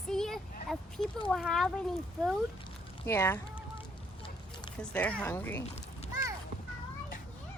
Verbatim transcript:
See if people have any food. Yeah, because they're hungry.